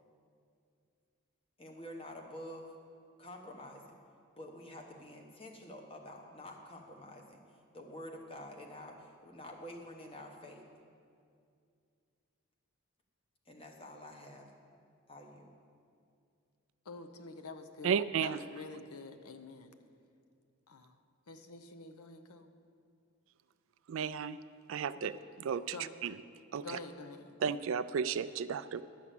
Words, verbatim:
And we're not above compromising, but we have to be intentional about not compromising the word of God and our, not wavering in our faith. And that's all I have. Are you? Oh, Tamika, that was good. Amen. That was really good. Amen. Uh, Miz Denise, you need to go ahead and go. May I? I have to go to go. training. Okay. Go ahead, go ahead. Thank you. I appreciate you, Doctor